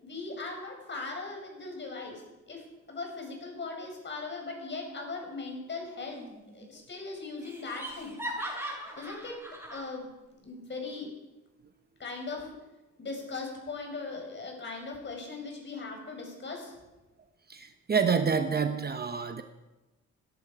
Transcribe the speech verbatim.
We are not far away with this device. If our physical body is far away, but yet our mental health still is using that thing. Isn't it a very kind of discussed point or a kind of question which we have to discuss? Yeah, that that that uh,